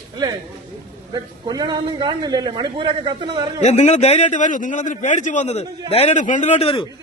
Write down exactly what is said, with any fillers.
അല്ലേ? കൊല്ലണമെന്നും കാണുന്നില്ലല്ലേ? മണിപ്പൂരൊക്കെ കത്തുന്നത് അറിഞ്ഞു. നിങ്ങൾ ധൈര്യമായിട്ട് വരൂ. നിങ്ങൾ അതിന് പേടിച്ചു പോകുന്നത്. ധൈര്യമായിട്ട് ഫ്രണ്ടിലോട്ട് വരൂ.